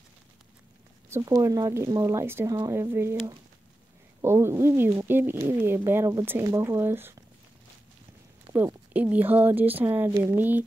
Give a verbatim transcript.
It's important not get more likes than on every video. Well, we be it be, it be a battle between both of us. But it be her this time, then me,